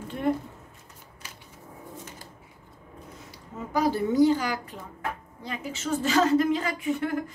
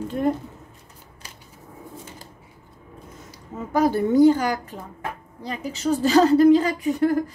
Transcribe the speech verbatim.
deux. On parle de miracle. Il y a quelque chose de, de miraculeux